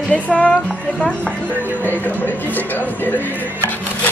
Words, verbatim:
Descends, c'est pas? Allez, just go get it.